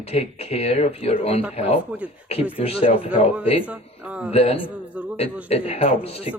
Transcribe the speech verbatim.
take care of your own health, keep yourself healthy, then it, it helps to